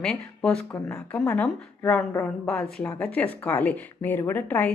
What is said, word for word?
పోసుకున్నాక మనం round round balls లాగా చేసుకోవాలి. మీరు కూడా ట్రై